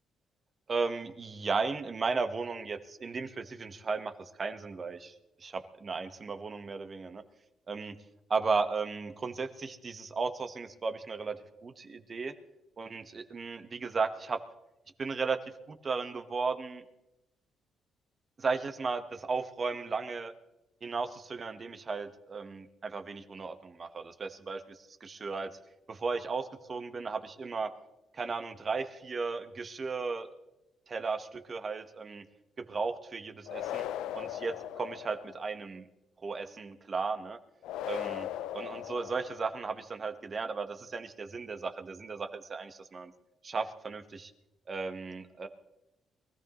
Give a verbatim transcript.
Ähm, jein, in meiner Wohnung jetzt in dem spezifischen Fall macht das keinen Sinn, weil ich ich habe 'ne Einzimmerwohnung mehr oder weniger, ne? Ähm, aber, ähm, grundsätzlich dieses Outsourcing ist, glaube ich, 'ne relativ gute Idee und, äh, hm, wie gesagt, ich habe ich bin relativ gut darin geworden sage ich jetzt mal, das Aufräumen lange hinauszuzögern, indem ich halt, ähm, einfach wenig Unordnung mache. Das beste Beispiel ist das Geschirr. Als bevor ich ausgezogen bin, habe ich immer, keine Ahnung, drei, vier Geschirrtellerstücke halt, ähm, gebraucht für jedes Essen und jetzt komme ich halt mit einem pro Essen klar, ne? Ähm, und und so solche Sachen habe ich dann halt gelernt, aber das ist ja nicht der Sinn der Sache. Der Sinn der Sache ist ja eigentlich, dass man's schafft, vernünftig, ähm, äh